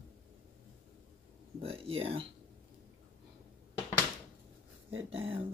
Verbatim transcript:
But yeah, that damn